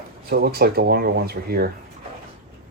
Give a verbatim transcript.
So it looks like the longer ones were here.